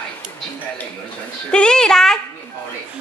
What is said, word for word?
弟弟来。